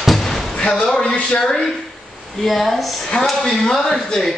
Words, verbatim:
Hello, are you Sherry? Yes. Happy Mother's Day.